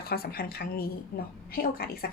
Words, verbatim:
ความสัมพันธ์ครั้งนี้เนาะให้โอกาสอีกสัก